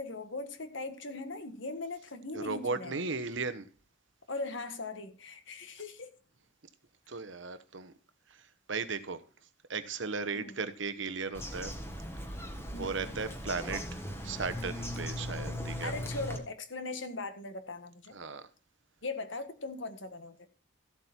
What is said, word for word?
Robots के type जो है ना, ये मैंने कहीं नहीं रोबोट सुने। नहीं, एलियन। और हाँ, सॉरी। तो यार तुम, भाई देखो, एक्सेलरेट करके एक एलियन होता है, वो रहता है प्लैनेट सैटर्न पे शायद, ठीक है। अरे छोड़ो, एक्सप्लेनेशन बाद में बताना मुझे। हाँ। ये बताओ कि तुम कौन सा बनाओगे।